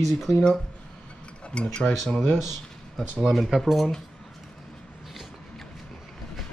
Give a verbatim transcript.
Easy cleanup. I'm gonna try some of this. That's the lemon pepper one.